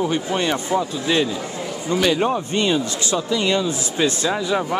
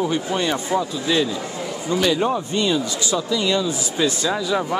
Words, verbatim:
e põe a foto dele no melhor vinho dos que só tem anos especiais, já vai